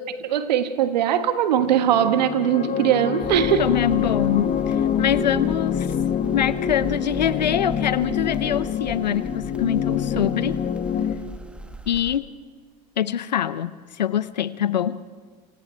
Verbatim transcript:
sempre gostei de fazer. Ai, como é bom ter hobby, né? Quando a gente é criança. Como é bom. Mas vamos marcando de rever. Eu quero muito ver The O C agora que você comentou sobre. E eu te falo se eu gostei, tá bom?